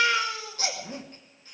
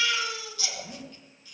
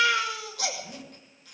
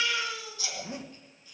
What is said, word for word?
(no speech)